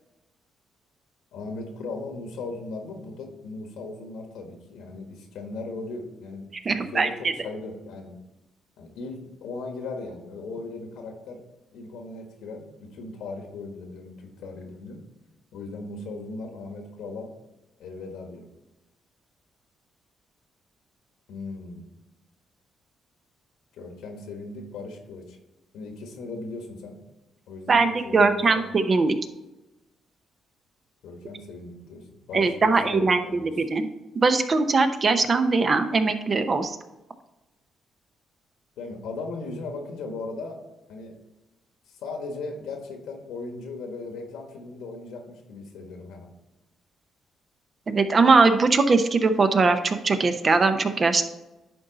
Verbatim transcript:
Ahmet Kural mı Musa Uzunlar mı? Bu da Musa Uzunlar tabii ki. Yani İskender rolü yani Türkiye'de çok Belki de. sayılır. Yani, yani ilk ona girer yani. O öyle bir karakter ilk ona net girer. Bütün tarih boyunca diyorum. Türk tarihi boyunca. O yüzden Musa Uzunlar Ahmet Kural'a elveda diyor. Hmm. Görkem Sevindik, Barış Kılıç. Şimdi ikisini de biliyorsun sen. O yüzden Bence Görkem Sevindik. Görkem Sevindik diyorsun. Barış Evet, daha Kılıç. eğlenceli biri. Barış Kılıç artık yaşlandı ya. Emekli olsun. Yani adamın yüzüne bakınca bu arada hani sadece gerçekten oyuncu ve böyle reklam filminde oynayacakmış gibi hissediyorum hemen. Evet ama bu çok eski bir fotoğraf. Çok çok eski. Adam çok yaşlı.